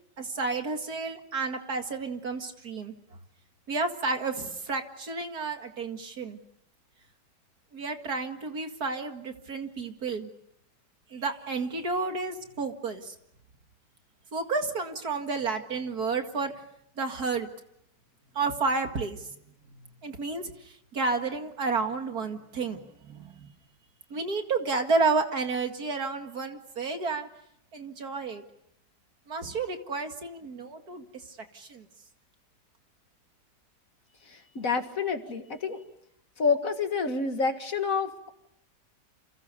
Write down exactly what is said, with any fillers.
a side hustle, and a passive income stream. We are fa- uh, fracturing our attention. We are trying to be five different people. The antidote is focus. Focus comes from the Latin word for the hearth or fireplace. It means gathering around one thing. We need to gather our energy around one fig and enjoy it. Mastery requires saying no to distractions. Definitely. I think focus is a rejection of